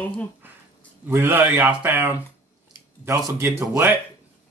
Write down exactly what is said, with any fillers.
Mm-hmm. We love y'all, fam. Don't forget to what?